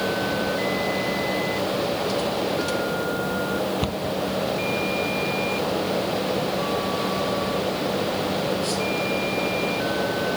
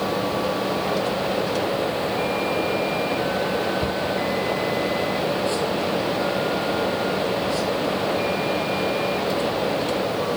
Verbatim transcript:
(no speech)